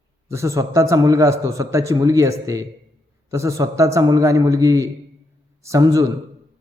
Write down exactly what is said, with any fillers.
जसं स्वतःचा मुलगा असतो, स्वतःची मुलगी असते, तसं स्वतःचा मुलगा आणि मुलगी समजून